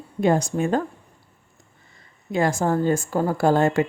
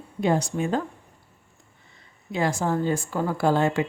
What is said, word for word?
gas మీద gas on చేసుకొని కళాయి పెట్టి